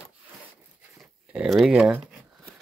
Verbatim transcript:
There we go.